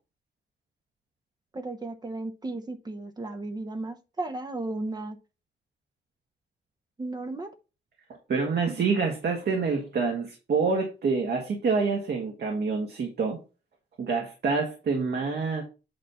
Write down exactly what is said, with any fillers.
Pero ya queda en ti si pides la bebida más cara o una normal. Pero aún así gastaste en el transporte, así te vayas en camioncito, gastaste más.